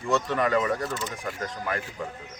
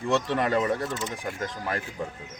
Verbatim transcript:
ಇವತ್ತು ನಾಳೆ ಒಳಗೆ ಅದ್ರ ಬಗ್ಗೆ ಸಂದೇಶ ಮಾಹಿತಿ ಬರ್ತದೆ.